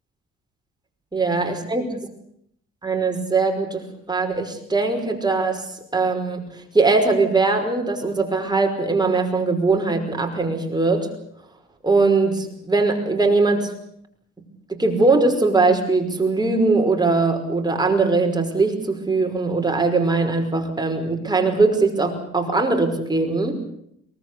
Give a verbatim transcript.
Ja, ich denke, das ist eine sehr gute Frage. Ich denke, dass ähm, je älter wir werden, dass unser Verhalten immer mehr von Gewohnheiten abhängig wird. Und wenn, wenn jemand gewohnt ist, zum Beispiel zu lügen oder, oder andere hinters Licht zu führen oder allgemein einfach ähm, keine Rücksicht auf, auf andere zu geben,